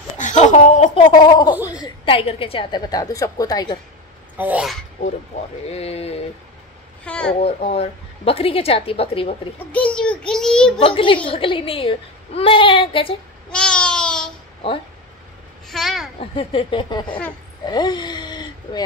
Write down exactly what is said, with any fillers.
Tiger कैसे आता है बता दो सबको। टाइगर और बारे हाँ। और और बकरी कैसे आती है? बकरी बकरी बकरी बकरी बकरी नहीं, मैं कैसे मैं और हाँ।